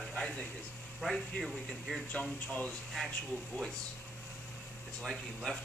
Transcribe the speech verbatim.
I think is right here we can hear Jung Cho's actual voice. It's like he left